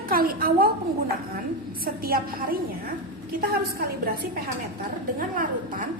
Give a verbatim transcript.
Kali awal penggunaan, setiap harinya kita harus kalibrasi pH meter dengan larutan